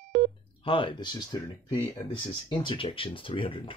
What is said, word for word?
Hi, this is Tutor Nick P, and this is Interjection three hundred